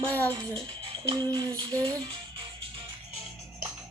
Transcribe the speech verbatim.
Bayağı güzel. Kulübümüzde